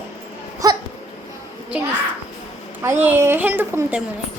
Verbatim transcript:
헛! 저기 있어. 아니, 핸드폰 때문에.